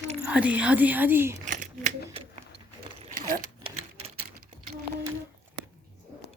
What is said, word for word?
Hadi hadi hadi.